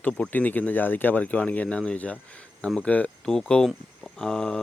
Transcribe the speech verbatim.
പൊട്ടി നിൽക്കുന്ന ജാതിക്ക പറിക്കുവാണെങ്കിൽ എന്നാന്ന് ചോദിച്ചാൽ നമുക്ക് തൂക്കവും